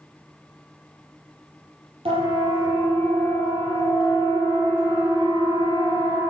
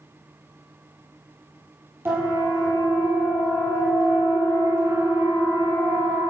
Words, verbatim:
(no speech)